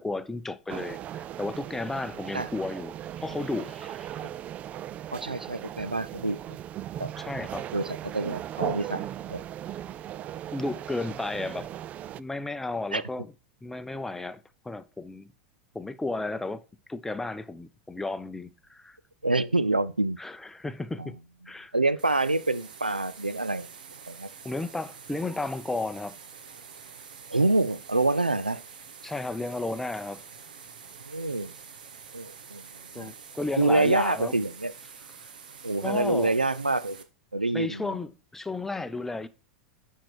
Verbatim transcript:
กลัวจิ้งจกไปเลยแต่ว่าตุ๊กแกบ้านผมยังกลัวอยู่เพราะเขาดุอ๋อใช่ใช่ตุ๊กแกบ้านดุใช่ครับดุเกินไปอ่ะแบบไม่ไม่เอาอ่ะแล้วก็ไม่ไม่ไหวอ่ะเพราะแบบผมผมไม่กลัวอะไรนะแต่ว่าตุ๊กแกบ้านนี่ผมผมยอมจริงยอมจริงเลี้ยงปลานี่เป็นปลาเลี้ยงอะไรผมเลี้ยงปลาเลี้ยงเป็นปลามังกรนะครับโอ้อโลวาน่านะใช่ครับเลี้ยงอโลน่าครับก็เลี้ยงหลายอย่างครับโอ้โหดูแลยากมากเลยในช่วงช่วงแรกดูแล